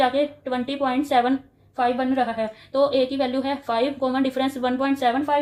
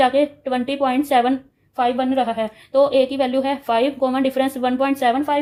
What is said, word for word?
जाके twenty point seven five बन रहा है। तो ए की वैल्यू है five, common difference one point seven five